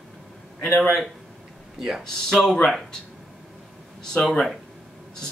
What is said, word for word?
Ain't that right? Yeah. So right. So right.